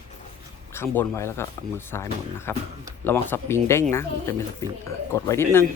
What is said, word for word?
ข้างบนไว้แล้วก็มือซ้ายหมุนนะครับระวังสปริงเด้งนะมันจะมีสปริงกดไว้นิดนึง